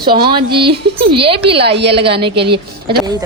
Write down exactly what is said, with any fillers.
सो हाँ जी ये भी लाई है लगाने के लिए।